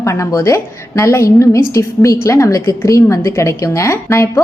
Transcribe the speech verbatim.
பண்ணும்போது நல்லா இன்னுமே ஸ்டிஃப் பீக்ல நம்மளுக்கு க்ரீம் வந்து கிடைக்குங்க. நான் இப்போ